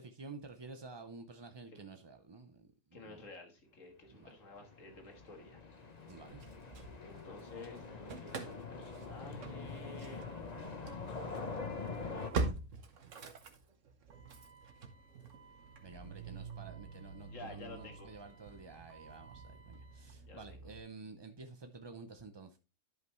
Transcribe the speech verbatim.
ficción te refieres a un personaje que, que no es real, ¿no? Que no es real, sí, que, que es un personaje de, de una historia. Vale. Entonces, venga, hombre, que no es para... Que no, no, ya, no, ya no lo tengo. Llevar todo el día. Ahí, vamos, ahí, venga. Ya vale, eh, empiezo a hacerte preguntas entonces.